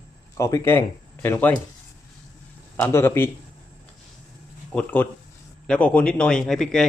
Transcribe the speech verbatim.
ก็พริกแกงใส่ลงไปตามด้วยกะปิกดๆแล้วก็คนนิดหน่อยให้พริกแกง